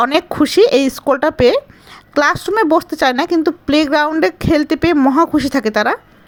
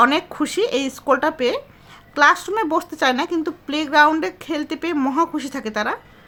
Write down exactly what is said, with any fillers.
অনেক খুশি এই স্কুলটা পেয়ে। ক্লাসরুমে বসতে চায় না, কিন্তু প্লেগ্রাউন্ডে খেলতে পেয়ে মহা খুশি থাকে তারা।